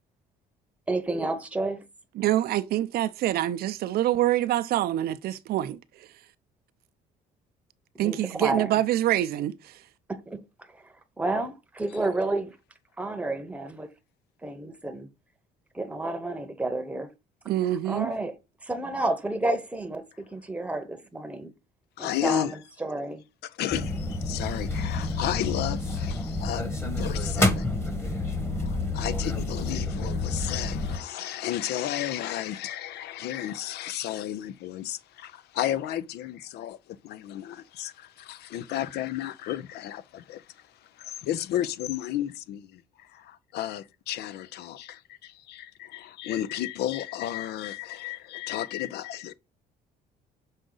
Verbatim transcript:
Anything else, Joyce? No, I think that's it. I'm just a little worried about Solomon at this point. I think he's, he's getting above his raisin. Well, people are really honoring him with things and getting a lot of money together here. Mm-hmm. All right. Someone else. What are you guys seeing? What's speaking to your heart this morning? I um, story. Sorry. I love uh, verse seven. I didn't believe what was said until I arrived here in, sorry, my voice. I arrived here and saw it with my own eyes. In fact, I had not heard the half of it. This verse reminds me of chatter talk. When people are talking about